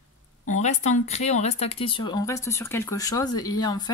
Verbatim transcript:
on reste ancré, on reste acté sur, on reste sur quelque chose et en fait